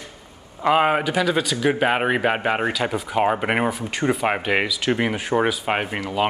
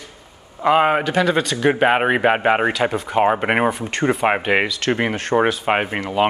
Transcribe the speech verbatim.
Uh, it depends if it's a good battery, bad battery type of car, but anywhere from two to five days, two being the shortest, five being the longest.